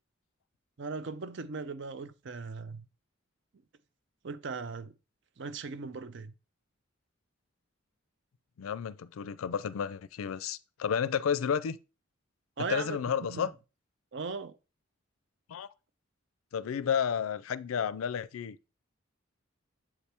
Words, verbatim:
انا كبرت دماغي بقى، قلت قلت ما عدتش اجيب من بره تاني. يا عم انت بتقول ايه كبرت دماغك ايه بس؟ طب يعني انت كويس دلوقتي؟ اه انت يا عم نازل الحمد النهارده لله. صح؟ اه. طب ايه بقى الحاجة عاملة لك ايه؟